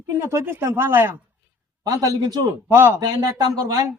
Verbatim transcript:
কিনা থইতেছতাম ফালায়া পান্তা লিখিনছু হ্যাঁ দেন এক কাম করবেন